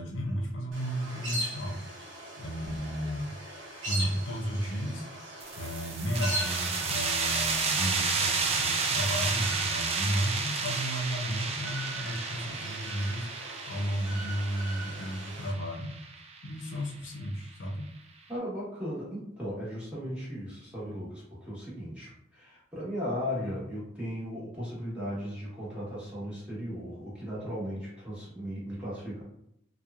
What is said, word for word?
nenhuma de fazer um movimento presencial. Por exemplo, todos os dias, menos trabalho, fazem um alinhamento ao longo do trabalho. E isso é o suficiente, sabe? Ah, bacana. Então, é justamente isso, sabe, Lucas? Porque é o seguinte. Para minha área, eu tenho possibilidades de contratação no exterior, o que naturalmente trans- me, me classifica